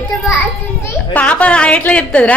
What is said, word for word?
పాప ఎట్లా చెప్తుందిరా?